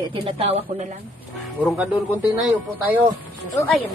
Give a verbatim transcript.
Tinatawa ko na lang. Urong ka doon konti na, upo tayo. Oo, ayun.